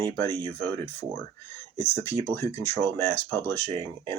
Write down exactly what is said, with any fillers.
anybody you voted for. It's the people who control mass publishing and